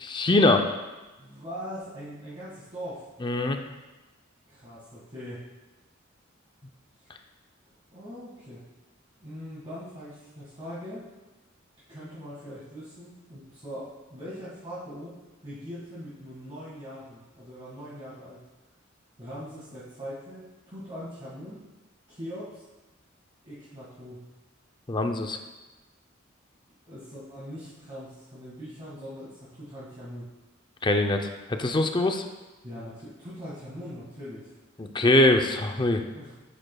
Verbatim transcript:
China. Was? Ein, ein ganzes Dorf? Mhm. Krass, okay. Okay. Dann frage ich eine Frage, die könnte man vielleicht wissen. Und zwar, welcher Pharao regierte mit nur neun Jahren? Also er war neun Jahre alt. Ramses der Zweite, Tutanchamun, Cheops, Echnaton. Ramses. Das ist aber nicht Ramses von den Büchern, sondern es ist Tutanchamun. Kenn ich nicht. Hättest du es gewusst? Ja, natürlich. Tutanchamun, natürlich. Okay, sorry.